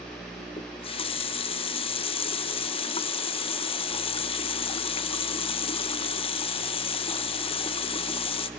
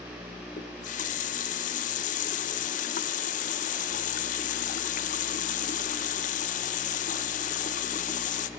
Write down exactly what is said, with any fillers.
(no speech)